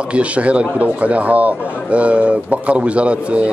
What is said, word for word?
الشهيرة اللي كنا وقعناها بقر وزارة